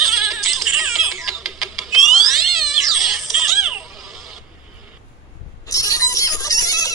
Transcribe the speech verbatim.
(no speech)